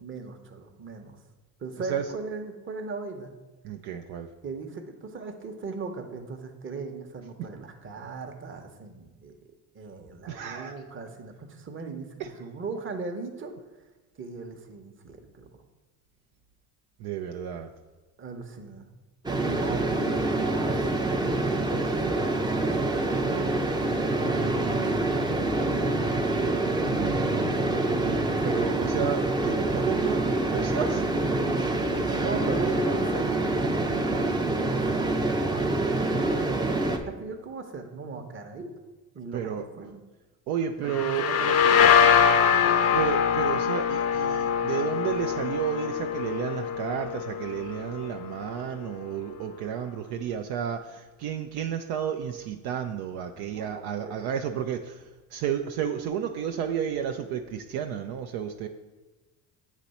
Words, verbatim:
Menos, cholo, menos. Pero O sea, ¿sabes cuál es- es, cuál es la vaina? ¿qué? ¿Cuál? Que dice que tú sabes que esta es loca, que entonces cree en esa nota de las cartas, en, eh, en las brujas y la concha de su madre, y dice que su bruja le ha dicho que ella le es infiel, pero De verdad. alucina. Pero, o sea, ¿cómo, cómo, cómo estás? No, pero es que no sé, puta, que yo cómo hacer, no me voy a quedar ahí. Y luego Pero, después, oye, pero, pero, pero, o sea, ¿y, y de dónde le salió irse a que le lean las cartas, a que le lean la mano o, o que le hagan brujería? O sea, ¿quién, quién le ha estado incitando a que ella haga, haga eso? Porque se- se- según lo que yo sabía, ella era súper cristiana, ¿no? O sea, usted...